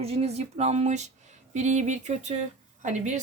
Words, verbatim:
Psikolojiniz yıpranmış, bir iyi bir kötü, hani bir